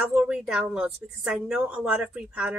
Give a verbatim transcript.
Ravelry downloads, because I know a lot of free patterns